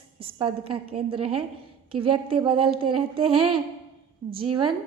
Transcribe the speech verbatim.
इस पद का केंद्र है कि व्यक्ति बदलते रहते हैं, जीवन